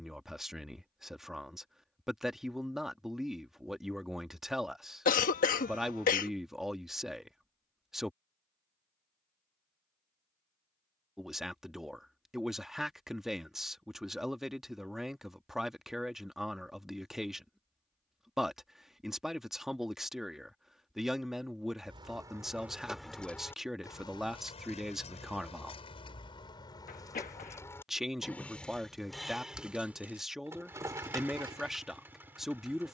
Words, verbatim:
Signor Pastrini," said Franz, "but that he will not believe what you are going to tell us. But I will believe all you say." So was at the door. It was a hack conveyance, which was elevated to the rank of a private carriage in honor of the occasion. But, in spite of its humble exterior, the young men would have thought themselves happy to have secured it for the last three days of the Carnival. Change it would require to adapt the gun to his shoulder and made a fresh stock, so beautiful